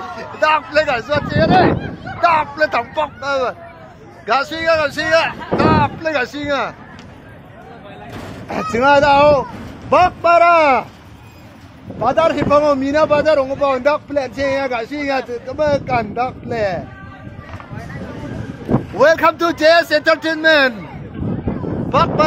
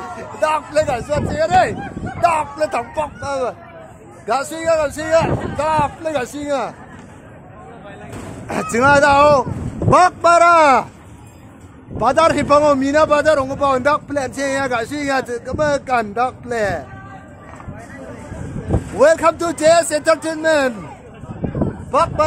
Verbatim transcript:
đạp lên cả xuân xía đấy, đạp lên thẳng bọc rồi, gà xinh á, gà xinh á, đạp lên gà xinh à, 정말 다오, bakbara, bazar hipango mina bazar ongo pa dak plate siya gà xinh à, kamu kan dak plate. Welcome to J S Entertainment.